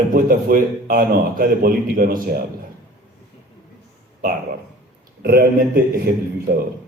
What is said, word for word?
La respuesta fue, ah no, acá de política no se habla. Bárbaro. Realmente ejemplificador.